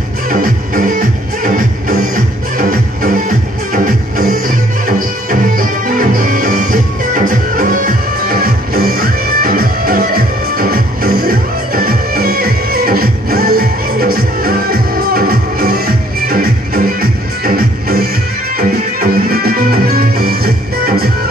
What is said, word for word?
(no speech)